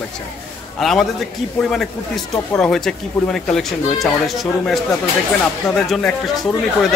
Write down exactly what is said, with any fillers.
আচ্ছা, আর আমাদের যে কী পরিমাণে কুর্তি স্টক করা হয়েছে, কী পরিমাণে কালেকশন রয়েছে আমাদের শোরুমে আসলে আপনারা দেখবেন আপনাদের জন্য একটা শোরুমই করে